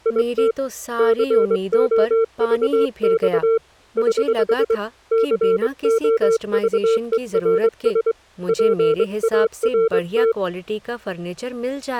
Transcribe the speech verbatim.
मेरी तो सारी उम्मीदों पर पानी ही फिर गया। मुझे लगा था कि बिना किसी कस्टमाइज़ेशन की ज़रूरत के मुझे मेरे हिसाब से बढ़िया क्वालिटी का फर्नीचर मिल जाएगा।